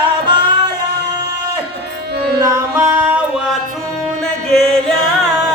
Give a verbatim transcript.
नामा वाचून गेल्या